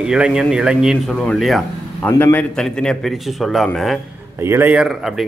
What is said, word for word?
இளைஞன் இளைஞின்னு சொல்லுவோம் இல்லையா, அந்த மாதிரி தனித்தனியாக பிரித்து சொல்லாமல் இளையர் அப்படி